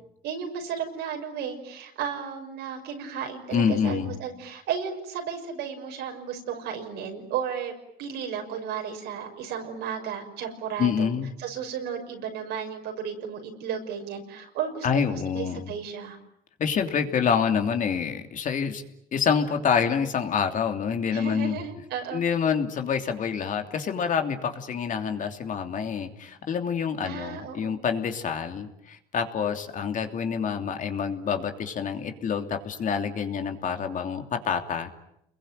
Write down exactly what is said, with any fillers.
'Yan yung masarap na ano, eh, um, na kinakain talaga sa Mm. almusal. Ayun, sabay-sabay mo siyang gustong kainin or pili lang kunwari sa isang umaga champorado, Mm. sa susunod iba naman yung paborito mong itlog, ganyan or gusto Ay, mo oo. sabay-sabay siya? Eh, siyempre kailangan naman, eh, sa is isang putahe lang isang araw 'no, hindi naman Oo. hindi naman sabay-sabay lahat. Kasi marami pa kasing hinahanda si mama, eh. Alam mo yung Ah, ano, oo. yung pandesal, tapos ang gagawin ni mama ay magbabati siya ng itlog tapos nilalagyan niya ng para bang patata.